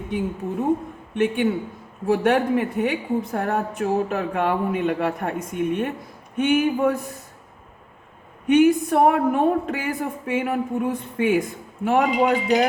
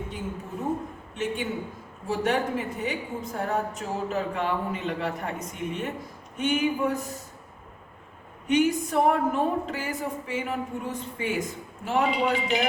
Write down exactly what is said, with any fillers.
king पुरु, लेकिन वो दर्द में थे, खूब सारा चोट और घाव होने लगा था, इसीलिए he was he saw no trace of pain on Puru's face, nor was there